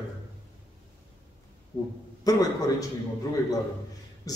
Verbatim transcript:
U prvoj Korinčanima, u drugoj glavi.